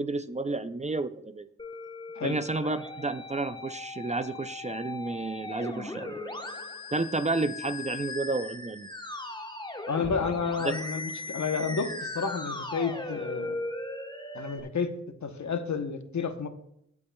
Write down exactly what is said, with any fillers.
يدرس المواد العلميه والادبيه. تانية ثانوي بقى بنبدأ نقرر نخش، اللي عايز يخش علمي اللي عايز يخش علمي. تالتة بقى اللي بتحدد علم رياضة وعلم علم. انا بقى انا انا مش انا دخت الصراحه من حكايه، انا من حكايه التفريقات اللي كتيره في مصر.